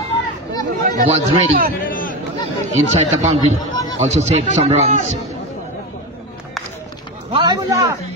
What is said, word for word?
was ready inside the boundary, also saved some runs.